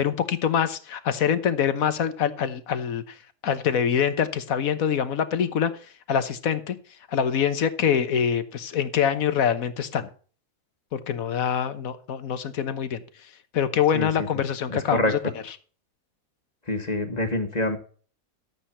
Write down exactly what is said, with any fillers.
un poquito más, hacer entender más al, al, al, al, al televidente, al que está viendo, digamos, la película, al asistente, a la audiencia, que eh, pues, en qué año realmente están, porque no da, no, no, no se entiende muy bien. Pero qué buena Sí, la sí, sí, conversación que es acabamos de correcto. tener. Sí, sí, definitivamente.